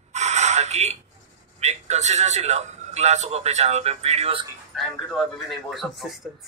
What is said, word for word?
ताकि एक कंसिस्टेंसी लाऊं क्लासों को अपने चैनल पे वीडियोस की। थैंक यू तो अभी भी नहीं बोल सकता।